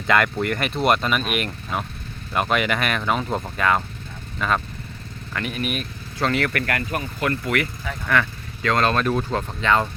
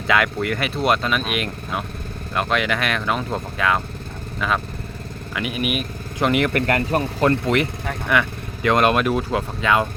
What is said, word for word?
จ่ายปุ๋ยให้ทั่วเท่านั้นเองเนาะเราก็จะได้ให้น้องถั่วฝักยาวนะครับอันนี้อันนี้ช่วงนี้ก็เป็นการช่วงคนปุ๋ยอ่ะเดี๋ยวเรามาดูถั่วฝักยาว